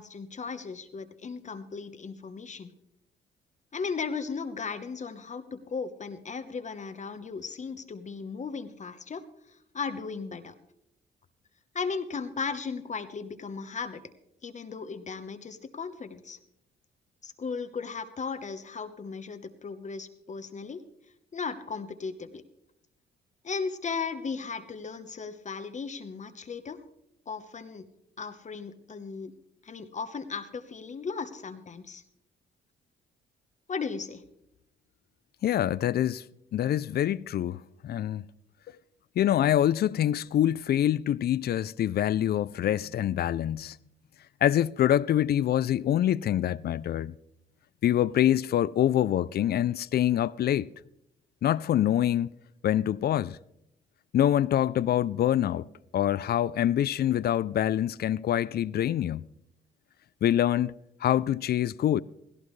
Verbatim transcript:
constant choices with incomplete information. I mean, there was no guidance on how to cope when everyone around you seems to be moving faster or doing better. I mean, comparison quietly become a habit, even though it damages the confidence. School could have taught us how to measure the progress personally, not competitively. Instead, we had to learn self-validation much later, often offering a, I mean, often after feeling lost sometimes. What do you say? Yeah, that is that is very true. And you know, I also think school failed to teach us the value of rest and balance, as if productivity was the only thing that mattered. We were praised for overworking and staying up late, not for knowing when to pause. No one talked about burnout or how ambition without balance can quietly drain you. We learned how to chase goals